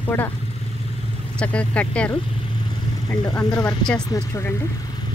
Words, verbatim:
కూడా చక్కగా కట్టారు అండ్ అందరూ వర్క్ చేస్తున్నారు చూడండి.